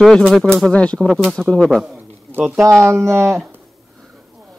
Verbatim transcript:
Czułeś rodzaj sprawdzenia się kompra skorupowego łeba? Totalne